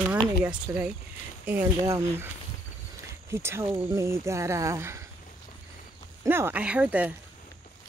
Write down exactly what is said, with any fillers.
Carolina yesterday, and um, he told me that, uh, no, I heard the